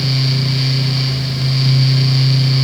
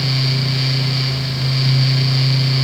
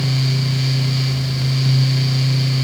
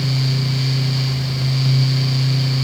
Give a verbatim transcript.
(no speech)